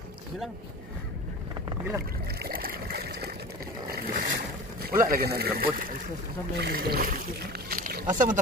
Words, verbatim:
Bilang. Bilang. Wala lagi na lambot. Asa man